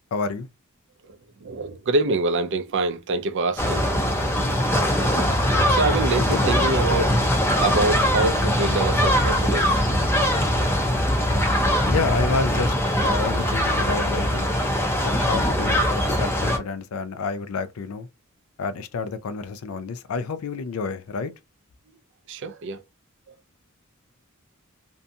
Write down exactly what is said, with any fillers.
How are you? Good evening. Well, I'm doing fine. Thank you for asking. So I've been lately thinking about about how big our first home is. Yeah, I was just uh, thinking about it. You know, uh, self confidence, and I would like to, you know, and start the conversation on this. I hope you will enjoy, right? Sure. Yeah.